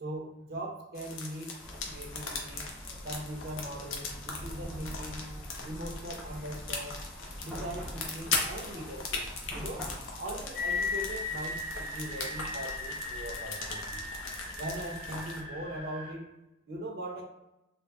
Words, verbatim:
So jobs can need creativity, computer knowledge, decision making, emotional understanding, design thinking, and leadership. So all the educated minds will be ready for this new opportunity. When I'm thinking more about it, you know what